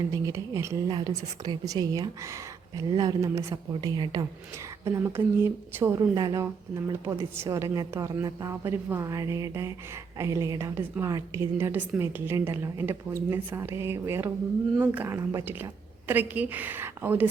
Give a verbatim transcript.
ഉണ്ടെങ്കിൽ എല്ലാവരും സബ്സ്ക്രൈബ് ചെയ്യുക. എല്ലാവരും നമ്മളെ സപ്പോർട്ട് ചെയ്യുക കേട്ടോ. അപ്പോൾ നമുക്ക് ഇനി ചോറുണ്ടാലോ. നമ്മൾ പൊതിച്ചോറ് ഇങ്ങനെ തുറന്നപ്പോൾ ആ ഒരു വാഴയുടെ ഇലയുടെ ഒരു വാട്ടിയതിൻ്റെ ഒരു സ്മെല്ലുണ്ടല്ലോ, എൻ്റെ പൊന്നിന് സാറേ വേറെ ഒന്നും കാണാൻ പറ്റില്ല. അത്രയ്ക്ക് ആ ഒരു